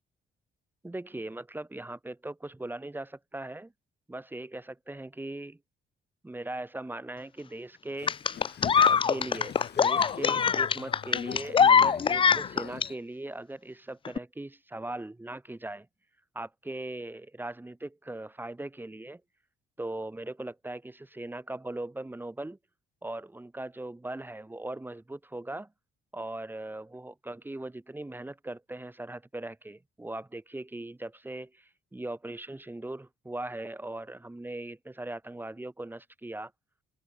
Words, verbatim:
देखिए मतलब यहाँ पे तो कुछ बोला नहीं जा सकता है। बस यही कह सकते हैं कि मेरा ऐसा मानना है कि देश के अ, के लिए देश के एक मत के लिए अगर एक सेना के लिए अगर इस सब तरह की सवाल ना की जाए आपके राजनीतिक फायदे के लिए, तो मेरे को लगता है कि इससे सेना का बलोबल मनोबल और उनका जो बल है वो और मजबूत होगा। और वो क्योंकि वो जितनी मेहनत करते हैं सरहद पे रह के, वो आप देखिए कि जब से ये ऑपरेशन सिंदूर हुआ है और हमने इतने सारे आतंकवादियों को नष्ट किया,